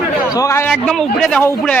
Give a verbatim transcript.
তো একদম উপরে দেখো, উপরে